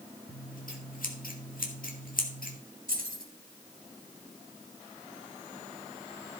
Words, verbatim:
(no speech)